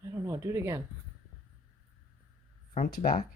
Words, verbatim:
I don't know. Do it again. Front to back.